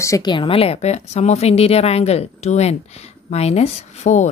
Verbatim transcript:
Check ചെയ്യണം അല്ലേ. അപ്പോൾ some of interior angle two N minus four